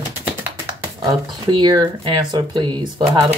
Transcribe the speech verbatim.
a clear answer, please, for how to